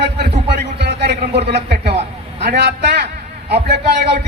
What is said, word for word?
सुपारी गुंतवण्याचा कार्यक्रम करतो, लक्षात ठेवा. आणि आता आपल्या काळेगाव